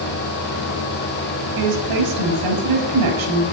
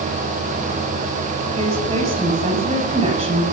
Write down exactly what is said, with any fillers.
He has placed himself in a connection